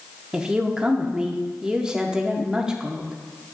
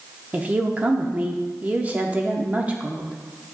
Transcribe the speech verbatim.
If you will come with me, you shall dig up much gold.